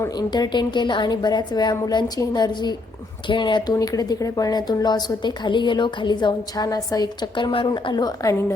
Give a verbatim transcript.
Entertain केलं आणि बऱ्याच वेळा मुलांची एनर्जी खेळण्यातून इकडे तिकडे पळण्यातून लॉस होते. खाली गेलो, खाली जाऊन छान असं एक चक्कर मारून आलो आणि